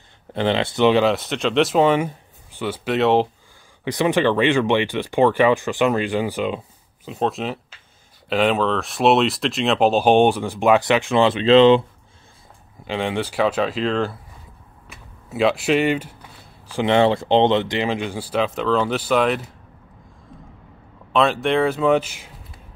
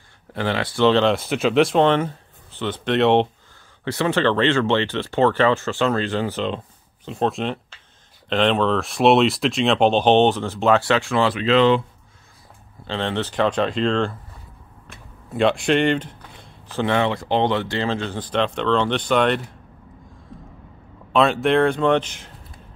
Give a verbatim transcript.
And then I still gotta stitch up this one. So this big old, like someone took a razor blade to this poor couch for some reason, so it's unfortunate. And then we're slowly stitching up all the holes in this black sectional as we go. And then this couch out here got shaved. So now like all the damages and stuff that were on this side aren't there as much.